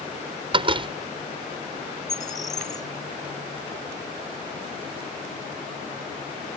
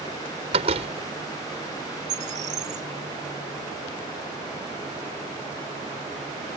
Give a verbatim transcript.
(no speech)